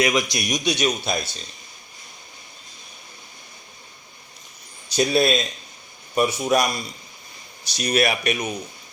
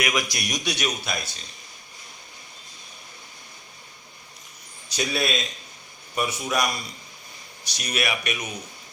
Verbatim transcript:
બે વચ્ચે યુદ્ધ જેવું થાય છે. છેલ્લે પરશુરામ શિવે આપેલું